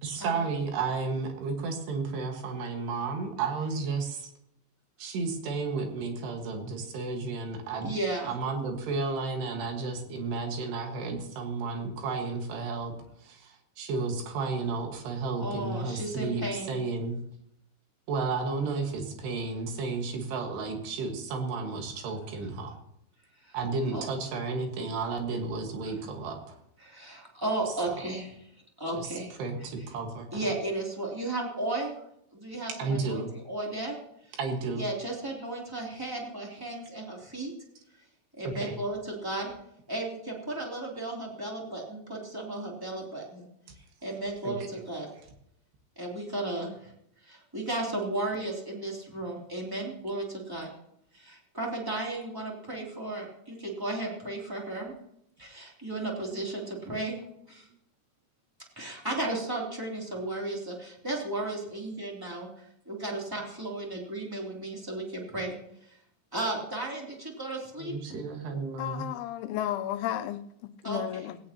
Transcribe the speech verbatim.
Sorry, I'm requesting prayer for my mom. I was just, she's staying with me because of the surgery, and I, Yeah. I'm on the prayer line, and I just imagine I heard someone crying for help. She was crying out for help in Oh, her she's in sleep, pain. saying, well, I don't know if it's pain, saying she felt like she someone was choking her. I didn't Oh. touch her or anything. All I did was wake her up. Oh, So okay. Okay. just pray to cover her. Yeah, it is what you have oil. Do you have I do. anointing oil there? I do. Yeah, just anoint her head, her hands, and her feet. Amen. Okay. Glory to God. And you can put a little bit on her belly button. Put some on her belly button. Amen. Glory okay. to God. And we gotta, we got some warriors in this room. Amen. Glory to God. Prophet Diane, you want to pray for? You can go ahead and pray for her. You're in a position to pray. I gotta start training some warriors. So there's warriors in here now. You gotta start flowing in agreement with me so we can pray. Uh, Diane, did you go to sleep? Uh, no, hi. Okay.